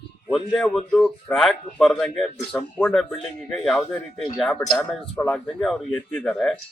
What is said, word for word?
ಒಂದೇ ಒಂದು ಕ್ರ್ಯಾಕ್ ಬರದಂಗೆ ಸಂಪೂರ್ಣ ಬಿಲ್ಡಿಂಗಿಗೆ ಯಾವುದೇ ರೀತಿ ಡ್ಯಾಮೇಜಸ್ಗಳಾಗ್ದಂಗೆ ಅವ್ರು ಎತ್ತಿದ್ದಾರೆ.